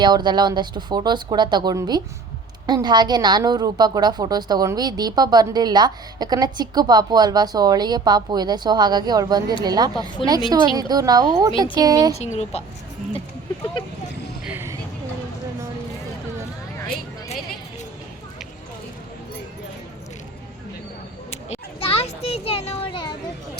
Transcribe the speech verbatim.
ಅವ್ರದ್ದೆಲ್ಲ ಒಂದಷ್ಟು ಫೋಟೋಸ್ ಕೂಡ ತಗೊಂಡ್ವಿ. ಆ್ಯಂಡ್ ಹಾಗೆ ನಾನು ರೂಪ ಕೂಡ ಫೋಟೋಸ್ ತೊಗೊಂಡ್ವಿ. ದೀಪ ಬಂದಿಲ್ಲ, ಯಾಕಂದರೆ ಚಿಕ್ಕ ಪಾಪು ಅಲ್ವಾ, ಸೊ ಅವಳಿಗೆ ಪಾಪು ಇದೆ, ಸೊ ಹಾಗಾಗಿ ಅವಳು ಬಂದಿರಲಿಲ್ಲ. ನೆಕ್ಸ್ಟ್ ಬಂದಿದ್ದು ನಾವು ಊಟಕ್ಕೆ ರೂಪ ಜಾಸ್ತಿ ಜನ